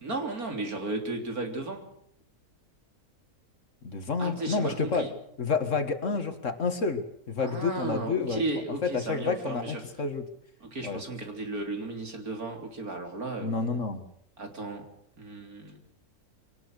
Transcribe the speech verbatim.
Non, non, mais genre euh, deux, deux vagues de vingt. De Ah, vingt? peut-être Non, j'ai moi je mal te parle. compris. Va- vague un, genre t'as un seul. Vague deux, t'en as Ah, deux. ok, Vague trois. En ok, fait, à ça chaque vient au vague, fur et t'en à as un qui mesure. se rajoute. Ok, je Ouais, pense qu'on c'est ça. gardait le, le nombre initial de vingt. Ok, bah alors là, euh, Non, non, non. attends. Hmm.